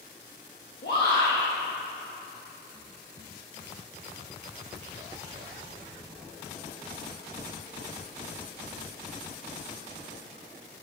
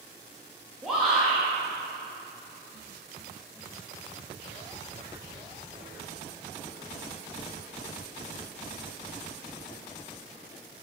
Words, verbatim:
(no speech)